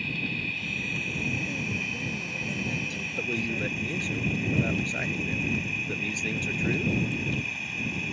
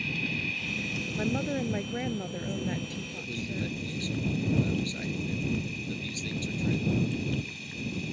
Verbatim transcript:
My mother and my grandmother own that But teapot, will you sir. let me assume, without reciting them, that these things are true?